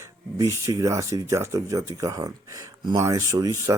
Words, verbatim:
বৃশ্চিক রাশির জাতক জাতিকা হন। মায়ের শরীর